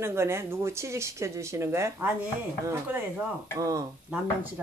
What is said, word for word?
거네? 누구 취직시켜 주시는 거야? 아니 어. 학교에서 어. 남명치라